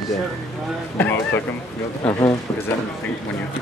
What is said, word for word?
Normal takım yok. Uh-huh. Because then when you